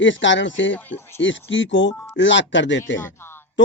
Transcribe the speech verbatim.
इस कारण से इस की को लॉक कर देते हैं।